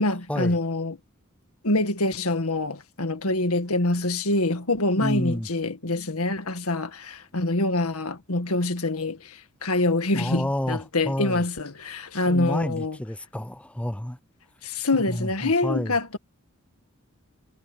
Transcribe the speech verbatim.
まあ、あはい。の、メディテーションもあの取り入れてますし、ほぼ毎うん。日ですね、朝、あのヨガの教室に通う日あ々になっあ、ていまはい。す。あ毎の、日ですか。はい。そうですね、変はい。化と